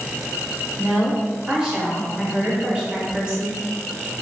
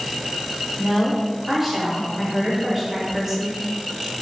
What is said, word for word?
No, I shall, I heard her first, cried Percy.